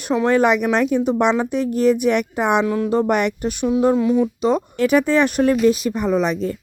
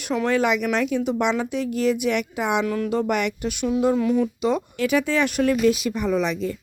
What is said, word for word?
সময় লাগে না, কিন্তু বানাতে গিয়ে যে একটা আনন্দ বা একটা সুন্দর মুহূর্ত, এটাতে আসলে বেশি ভালো লাগে।